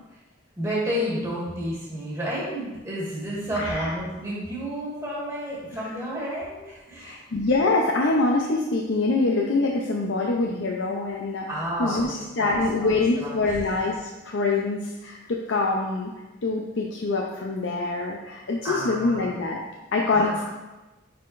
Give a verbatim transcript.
Better you don't tease me, right? Is this a honest review from my from your end? Yes, I am honestly speaking. You know, you're looking like a some Bollywood hero and uh, who's Oh, just standing stop, waiting stop. for a nice prince to come to pick you up from there. It's just looking like Ah, that. Iconic.